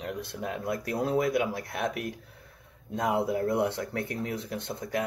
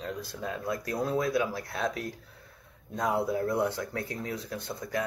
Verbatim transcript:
this and that. And like the only way that I'm like happy now that I realize like making music and stuff like that